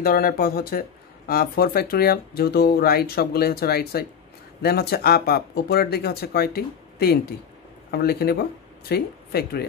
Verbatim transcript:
ধরনের পথ হচ্ছে ফোর ফ্যাক্টোরিয়াল, যেহেতু রাইট সবগুলোই হচ্ছে রাইট সাইড। দেন হচ্ছে আপ আপ, উপরের দিকে হচ্ছে কয়টি? তিনটি, আমরা লিখে নেব থ্রি ফ্যাক্টোরিয়াল।